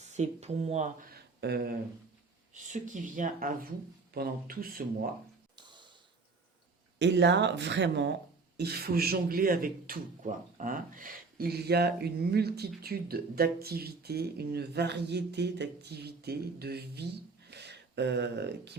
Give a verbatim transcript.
C'est pour moi euh, ce qui vient à vous pendant tout ce mois. Et là, vraiment, il faut jongler avec tout, quoi. Hein. Il y a une multitude d'activités, une variété d'activités, de vie euh, qui